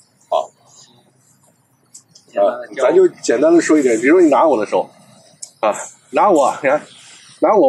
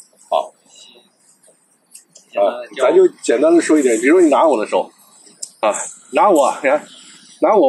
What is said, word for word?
好，啊，咱就简单的说一点，比如说你拿我的手，啊，拿我，你看，拿我。